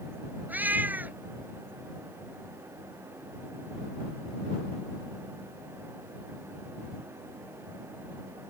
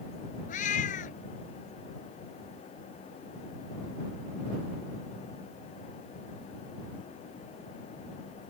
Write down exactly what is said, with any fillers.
(no speech)